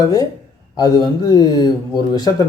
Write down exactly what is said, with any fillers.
அது வந்து ஒரு விஷத்தை